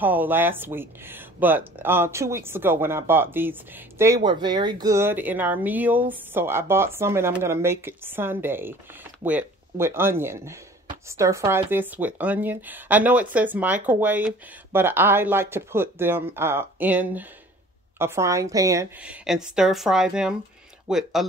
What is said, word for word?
haul last week, but uh, two weeks ago when I bought these, they were very good in our meals. So I bought some and I'm going to make it Sunday with, with onion. Stir fry this with onion. I know it says microwave, but I like to put them uh, in a frying pan and stir fry them with a